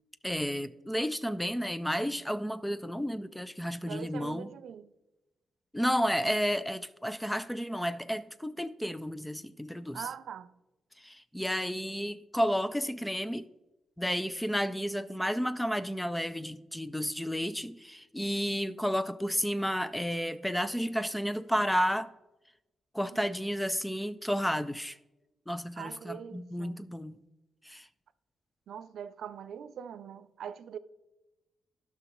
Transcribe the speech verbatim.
É, leite também, né? E mais alguma coisa que eu não lembro, que eu acho que raspa de Não, isso é muito de limão. mim. Não, é, é, é tipo, acho que é raspa de limão. É, é tipo tempero, vamos dizer assim, tempero doce. Ah, tá. E aí coloca esse creme, daí finaliza com mais uma camadinha leve de, de doce de leite e coloca por cima é, pedaços de castanha do Pará cortadinhos assim, torrados. Nossa, cara, Ai, que fica delícia. muito bom. Nossa, deve ficar uma delícia mesmo, né? Aí, tipo,